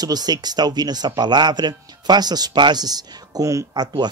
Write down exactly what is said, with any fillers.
Se você que está ouvindo essa palavra, faça as pazes com a tua